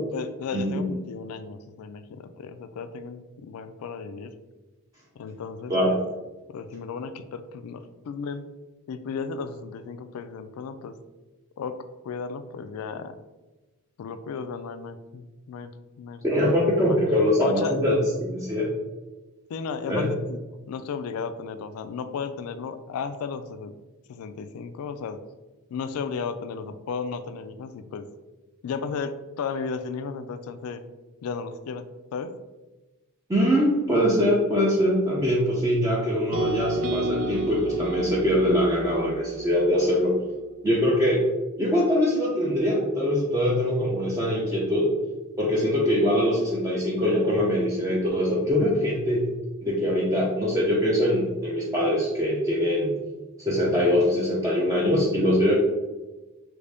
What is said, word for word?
Pues, o sea, yo tengo veintiún años, o sea, imagínate, o sea, todavía tengo un buen para vivir. Entonces, pues, Claro. o sea, si me lo van a quitar, pues no, pues men. Y pues ya es de los sesenta y cinco pesos, pues no, pues, ok, cuídalo, pues ya, pues lo cuido, o sea, no hay, no hay, no hay, no hay Sí, aparte como que con los años Ocha, siempre sin decir, sí, no, y aparte, eh, pues, no estoy obligado a tenerlo, o sea, no puedo tenerlo hasta los sesen sesenta y cinco, o sea, no estoy obligado a tenerlo, o sea, puedo no tener hijos y pues ya pasé toda mi vida sin hijos, entonces chance ya no los quiera, ¿sabes? mm, puede ser, puede ser también, pues sí, ya que uno ya se pasa el tiempo y pues también se pierde la gana o la necesidad de hacerlo. Yo creo que yo igual tal vez sí lo tendría, tal vez todavía tengo como esa inquietud, porque siento que igual a los sesenta y cinco ya con la medicina y todo eso, yo veo gente de que ahorita, no sé, yo pienso en, en mis padres que tienen sesenta y dos, sesenta y un años y los veo